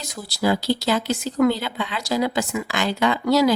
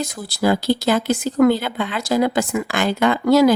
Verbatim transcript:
सोचना कि क्या किसी को मेरा बाहर जाना पसंद आएगा या नहीं।